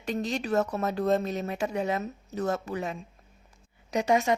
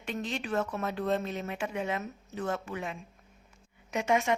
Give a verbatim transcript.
tinggi dua koma dua milimeter dalam dua bulan. Data